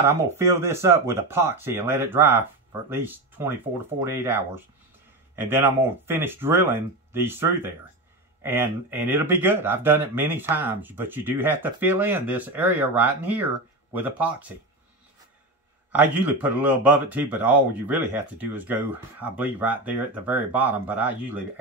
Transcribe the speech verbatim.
I'm going to fill this up with epoxy and let it dry for at least twenty-four to forty-eight hours. And then I'm going to finish drilling these through there. And, and it'll be good. I've done it many times, but you do have to fill in this area right in here with epoxy. I usually put a little above it too, but all you really have to do is go, I believe, right there at the very bottom, but I usually